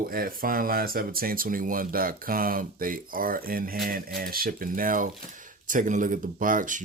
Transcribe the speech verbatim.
at fine line seventeen twenty-one dot com. They are in hand and shipping now. Taking a look at the box.